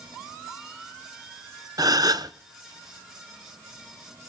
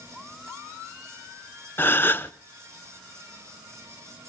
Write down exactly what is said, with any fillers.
(no speech)